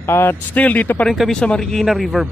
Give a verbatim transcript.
At still, dito pa rin kami sa Marikina River